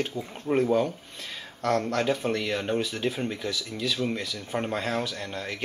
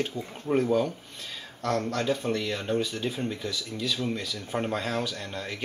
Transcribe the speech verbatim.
it worked really well. Um, I definitely uh, noticed the difference because in this room is in front of my house, and uh, it